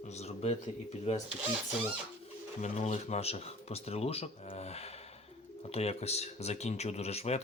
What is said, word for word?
зробити і підвести підсумок минулих наших пострілушок. А то якось закінчив дуже швидко.